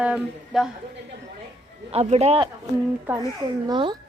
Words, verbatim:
അവിടെ കണിക്കൊന്ന